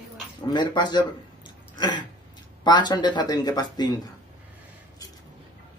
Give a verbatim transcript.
मेरे पास जब पांच अंडे था तो इनके पास तीन था।